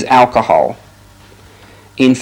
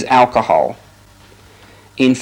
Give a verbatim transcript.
alcohol. In